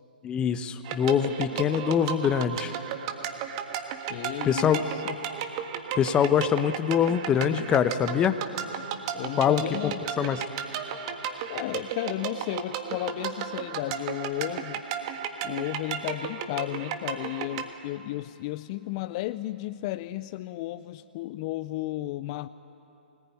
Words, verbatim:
Isso, do ovo pequeno e do ovo grande. O pessoal, o pessoal gosta muito do ovo grande, cara, sabia? Falam que compensa mais. Ah, cara, eu não sei, eu vou te falar bem a sinceridade. O ovo, o ovo ele tá bem caro, né, cara? E eu, eu, eu, eu sinto uma leve diferença no ovo escuro, no ovo marrom